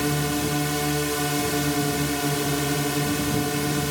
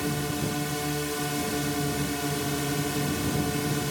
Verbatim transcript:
(no speech)